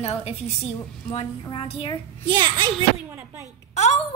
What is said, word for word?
know if you see one around here. Yeah, I really want a bike. Oh!